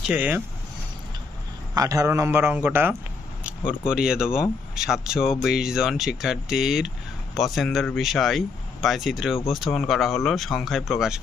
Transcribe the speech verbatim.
হচ্ছে আঠারো নম্বর অঙ্কটা ওর করিয়ে দেবো। সাতশো বিশ জন শিক্ষার্থীর পছন্দের বিষয় পাইচিত্রে উপস্থাপন করা হলো, সংখ্যায় প্রকাশ